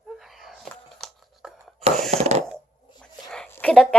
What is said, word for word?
구독과